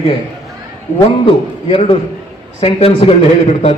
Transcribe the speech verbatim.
ಒಂದು ಎರಡು ಸೆಂಟೆನ್ಸ್ಗಳನ್ನ ಹೇಳಿಬಿಡ್ತಾ